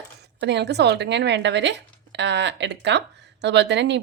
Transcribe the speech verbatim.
അപ്പോൾ നിങ്ങൾക്ക് soldering iron വേണ്ടവർ എടുക്കാം. അതുപോലെ തന്നെ